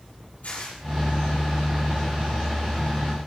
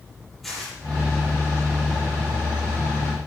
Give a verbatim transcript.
(no speech)